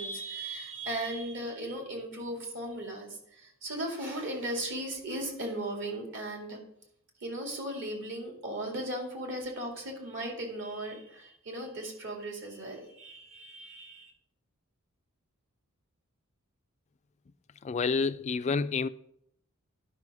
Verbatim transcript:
and uh, you know improved formulas. So the food industries is evolving, and you know so labeling all the junk food as a toxic might ignore you know this progress as well. Well, even